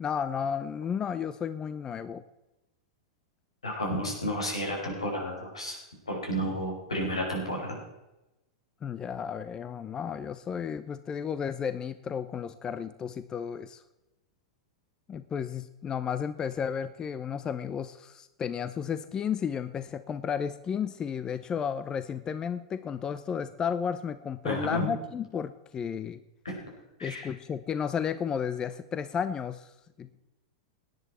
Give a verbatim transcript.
No, no, no, yo soy muy nuevo. La vamos, no, si era temporada dos, porque no hubo primera temporada. Ya veo, no, yo soy, pues te digo, desde Nitro con los carritos y todo eso. Y pues nomás empecé a ver que unos amigos tenían sus skins y yo empecé a comprar skins y de hecho recientemente con todo esto de Star Wars me compré el Ajá. Anakin porque escuché que no salía como desde hace tres años.